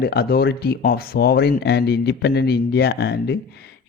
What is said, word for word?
authority of sovereign and independent India and